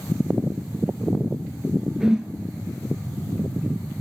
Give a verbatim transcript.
(no speech)